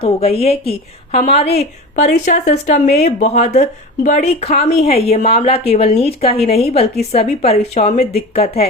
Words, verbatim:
हो गई है कि हमारे परीक्षा सिस्टम में बहुत बड़ी खामी है। ये मामला केवल नीट का ही नहीं बल्कि सभी परीक्षाओं में दिक्कत है।